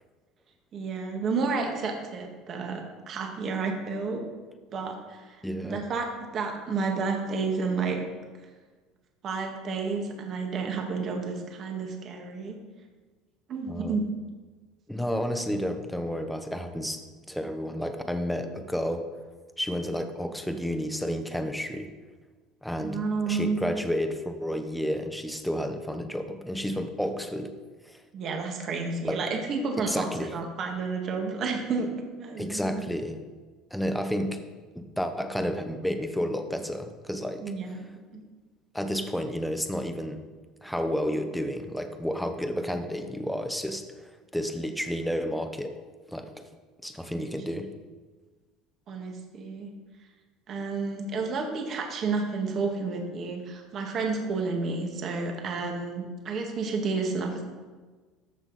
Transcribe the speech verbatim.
Yeah, the more I accept it, the happier I feel. But Yeah. the fact that my birthday's in like five days and I don't have a job is kind of scary. No, honestly, don't don't worry about it. It happens to everyone. Like I met a girl, she went to like Oxford Uni studying chemistry, and she Um, graduated for a year and she still hasn't found a job. And she's from Oxford. yeah, that's crazy. Like Like if people from Oxford aren't exactly, finding a job, like that's exactly. And I I think that, that kind of made me feel a lot better because like yeah, at this point, you know, it's not even how well you're doing, like what how good of a candidate you are. It's just there's literally no market. Like there's nothing you can do. honesty. Um, it was lovely catching up and talking with you. My friend's calling me, so um, I guess we should do this another